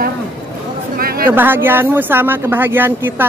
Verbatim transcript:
Kebahagiaanmu sama kebahagiaan kita.